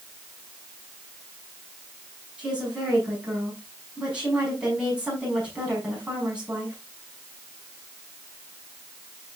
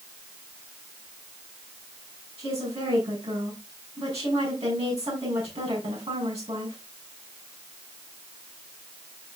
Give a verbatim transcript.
She is a very good girl, but she might have been made something much better than a farmer's wife.